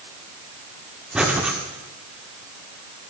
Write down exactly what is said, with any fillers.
(no speech)